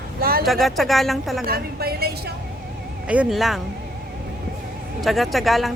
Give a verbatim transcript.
Tsaga-tsaga lang talaga. Daming violation. Ayun lang. Tsaga-tsaga lang